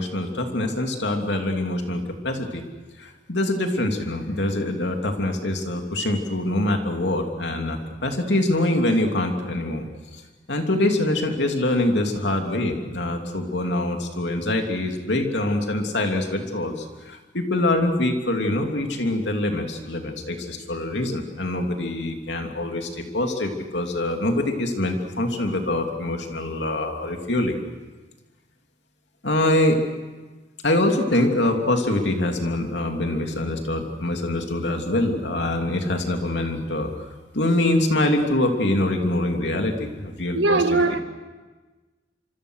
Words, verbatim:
emotional toughness and start valuing emotional capacity. There's a difference, you know. There's a, the toughness is uh, pushing through no matter what, and uh, capacity is knowing when you can't anymore. And today's generation is learning this hard way uh, through burnouts, through anxieties, breakdowns, and silence withdrawals. People aren't weak for you know reaching their limits. Limits exist for a reason, and nobody can always stay positive because uh, nobody is meant to function without emotional uh, refueling. I I also think uh, positivity has been, uh, been misunderstood misunderstood as well, and it has never meant uh, to mean smiling through a pain or ignoring reality. Real Yeah, you positivity are